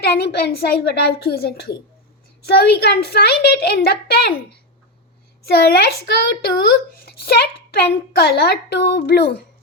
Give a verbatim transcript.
tiny pen size, but I've chosen three. So we can find it in the pen. So let's go to set pen color to blue.